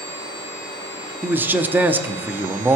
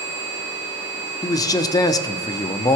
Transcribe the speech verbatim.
He was just asking for you a moment.